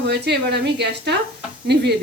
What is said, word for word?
হয়েছে, এবার আমি গ্যাসটা নিভিয়ে